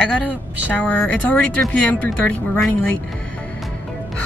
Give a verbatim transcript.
I gotta shower. It's already three p m, three thirty. We're running late.